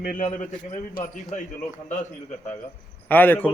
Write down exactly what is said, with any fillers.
ਮੇਲਿਆਂ ਦੇ ਵਿੱਚ ਕਿਵੇਂ ਵੀ ਮਰਜ਼ੀ ਖੜਾਈ ਚਲੋ ਠੰਡਾ ਸੀਲ ਕੱਟਾਗਾ। ਆ ਦੇਖੋ